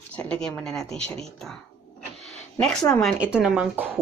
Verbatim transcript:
So, ilagay muna natin siya rito. Next naman, ito namang